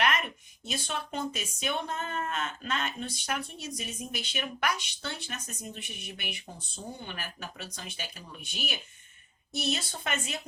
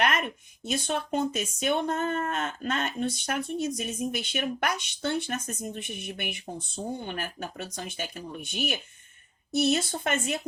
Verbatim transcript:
isso aconteceu na, na, nos Estados Unidos. Eles investiram bastante nessas indústrias de bens de consumo, né, na produção de tecnologia, e isso fazia